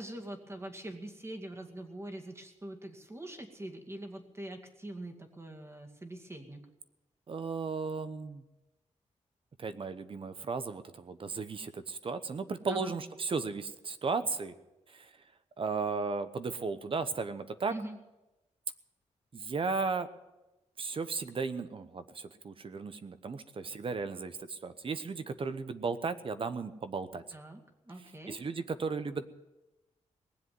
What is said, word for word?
Скажи, вот э, вообще в беседе, в разговоре зачастую ты слушатель или вот ты активный такой э, собеседник? Ам, Опять моя любимая фраза, вот это вот, да, зависит от ситуации. Но Ага. предположим, что все зависит от ситуации, а, по дефолту, да, оставим это так. Мгм. Я все всегда именно о, ладно, все таки лучше вернусь именно к тому, что это всегда реально зависит от ситуации. Есть люди, которые любят болтать, я дам им поболтать. Так, окей. Есть люди, которые любят